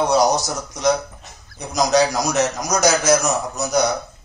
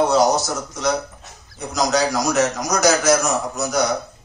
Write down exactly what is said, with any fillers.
ஒரு அவசரத்தில் இப்போ நம்ம டேரக்டர் நம்ம டேரக்டர் நம்மளோட டேரக்டர் யாருனோ அப்படி வந்தால்